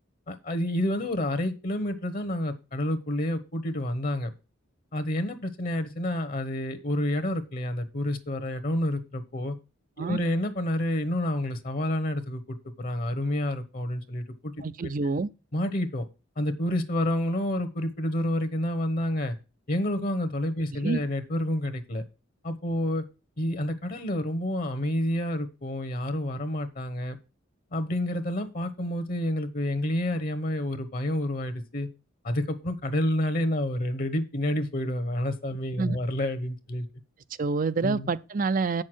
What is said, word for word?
அ அது இது வந்து ஒரு அரை கிலோமீட்டர் தான் நாங்க கடலுக்குள்ளேயே கூட்டிட்டு வந்தாங்க. அது என்ன பிரச்சனை ஆயிடுச்சுன்னா, அது ஒரு இடம் இருக்கு இல்லையா? அந்த டூரிஸ்ட் வர இடம்னு இருக்கிறப்போ, ஆ. இவரு என்ன பண்ணாரு, இன்னும் நான் உங்கள சவாலான இடத்துக்கு கூட்டிட்டு போறாங்க. அருமையா இருக்கும் அப்படின்னு சொல்லிட்டு கூட்டிட்டு போயிட்டு ஐய்யய்யோ! மாட்டிக்கிட்டோம். அந்த டூரிஸ்ட் வரவங்களும் ஒரு குறிப்பிட்ட தூரம் வரைக்கும் தான் வந்தாங்க. எங்களுக்கும் அங்க சரி. தொலைபேசியில நெட்வொர்க்கும் கிடைக்கல. அப்போ இ அந்த கடல்ல ரொம்பவும் அமைதியா இருக்கும். யாரும் வரமாட்டாங்க. அப்படிங்கிறதெல்லாம் பார்க்கும்போது எங்களுக்கு எங்களையே அறியாம ஒரு பயம் உருவாயிடுச்சு. அதுக்கப்புறம் கடல்னாலே நான் ஒரு ரெண்டு அடி பின்னாடி போயிடுவேன். வேணாம் சாமி நான் வரல அப்படின்னு சொல்லிட்டு. அச்சோ! ஒரு தடவ ம். பட்டனால